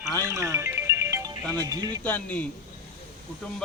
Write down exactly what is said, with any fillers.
ఆయన తన జీవితాన్ని కుటుంబ